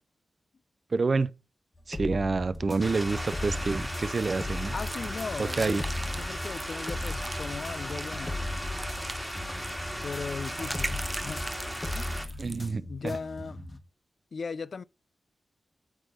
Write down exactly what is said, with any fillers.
Pero bueno, si a tu mami le gusta, pues, ¿qué, qué se le hace, no? Ah, sí, no, Toca ir. yo creo que con ella pues como algo bueno, pero difícil. Ya, y a ella también